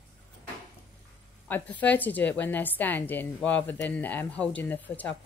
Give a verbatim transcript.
I prefer to do it when they're standing rather than um, holding the foot up